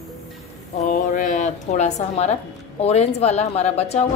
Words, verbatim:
और थोड़ा सा हमारा ऑरेंज वाला हमारा बचा हुआ